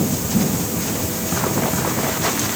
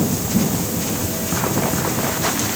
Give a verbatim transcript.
(no speech)